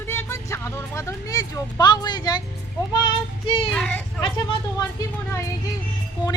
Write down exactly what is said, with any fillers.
যদি এখন চাদর মাদর নিয়ে জব্বা হয়ে যায় ও মা আসছি। আচ্ছা মা তোমার কি মনে হয় এই যে